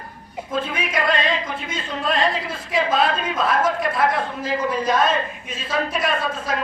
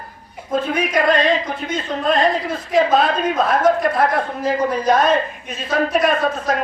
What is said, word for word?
कुछ भी कर रहे हैं, कुछ भी सुन रहे हैं, लेकिन उसके बाद भी भागवत कथा का सुनने को मिल जाए, किसी संत का सत्संग